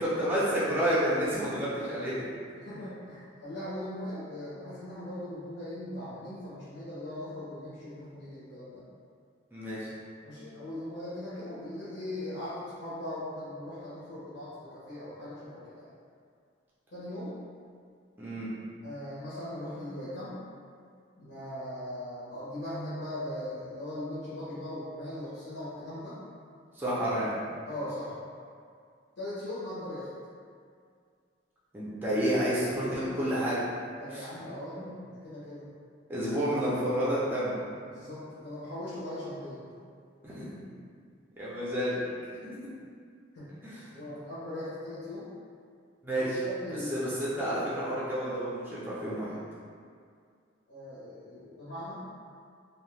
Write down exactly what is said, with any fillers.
كنت ماسك رايك انا لسه ما اتفرجتش عليه. لا هو مرعب، بحس ان احنا برضه بنكون جايين تعبانين فمش هنقدر اللي هو نخرج ونمشي ونروح ونيجي والكلام ده. ماشي. ماشي، وكده كده بالليل ايه قعدة صحاب بقى، ممكن نروح نخرج نقعد في كافيه او حاجة شبه كده يعني. تاني يوم امم آه مثلا نروح الكامب، ن- نقضي بقى هناك بقى ب- اللي هو البيتش باجي بقى والرماية والحصينة والكلام ده. صحرا يعني. اه صحرا. تالت يوم نأجر يخت. انت ايه عايز تروح تعمل كل حاجه؟ ده يا عم اه ده كده كده. اسبوع من الفرهده التامه. بالظبط، ده انا بحوش له بقالي شهرين. يا مزاجك. ونأجر يخت تالت يوم. ماشي، تاني بس بس انت على فكره حوار الجبل ده برضه مش هينفع في يوم واحد. آه بمعنى